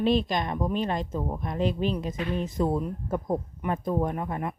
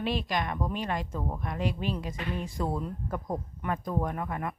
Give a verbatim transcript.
นี่กะบ่มีหลายตัวค่ะเลขวิ่งก็จะมีศูนย์กับหกมาตัวเนาะค่ะเนาะ